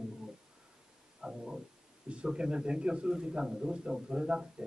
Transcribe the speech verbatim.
あの一生懸命勉強する時間がどうしても取れなくて、